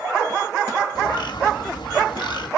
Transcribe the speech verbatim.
(no speech)